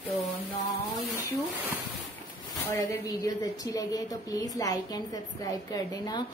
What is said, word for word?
तो no issue. और अगर वीडियोस अच्छी लगे तो प्लीज लाइक एंड सब्सक्राइब कर देना।